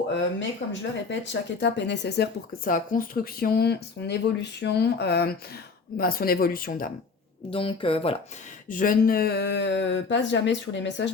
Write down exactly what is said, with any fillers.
Euh, mais comme je le répète, chaque étape est nécessaire pour que sa construction, son évolution, euh, bah, son évolution d'âme. Donc euh, voilà, je ne passe jamais sur les messages